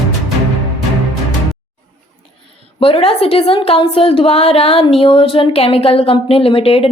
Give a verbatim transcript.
Baroda citizen council દ્વારા નિયોજન chemical company limited